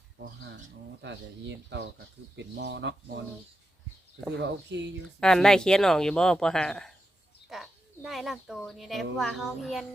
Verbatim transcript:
ป.ห้าโอ้ถ้าจะเรียนต่อก็คือเป็นม.เนาะม.หนึ่งก็คือว่าโอเคอยู่อ่านได้เขียนออกอยู่บ่ป.ห้าก็ได้หลักโตนี่ได้เพราะว่าเฮาเรียน